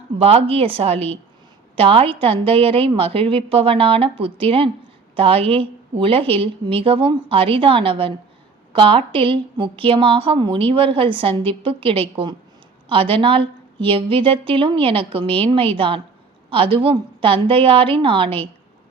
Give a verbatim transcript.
பாக்கியசாலி. தாய் தந்தையரை மகிழ்விப்பவனான புத்திரன் தாயே உலகில் மிகவும் அரிதானவன். காட்டில் முக்கியமாக முனிவர்கள் சந்திப்பு கிடைக்கும். அதனால் எவ்விதத்திலும் எனக்கு மேன்மைதான். அதுவும் தந்தையாரின் ஆணை.